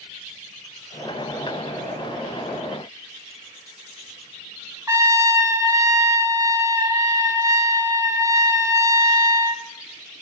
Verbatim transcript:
(no speech)